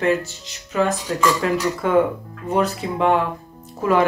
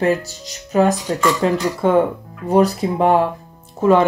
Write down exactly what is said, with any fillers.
perci proaspete pentru că vor schimba culoarea